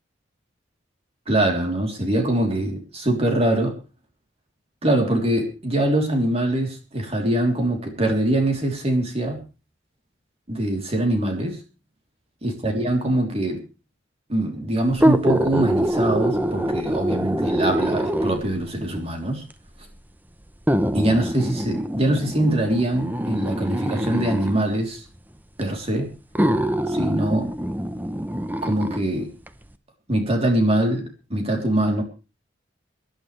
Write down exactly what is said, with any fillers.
Claro, ¿no? Sería como que súper raro. Claro, porque ya los animales dejarían como que perderían esa esencia de ser animales y estarían como que, mm, digamos, un poco humanizados, porque obviamente el habla es propio de los seres humanos, y ya no sé si se- ya no sé si entrarían en la calificación de animales per se, sino como que mitad animal, mitad humano.